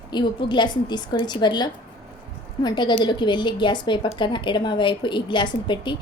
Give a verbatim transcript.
ఈ ఉప్పు గ్లాసుని తీసుకొని చివరిలో వంటగదిలోకి వెళ్ళి గ్యాస్ పై పక్కన ఎడమవైపు ఈ గ్లాసుని పెట్టి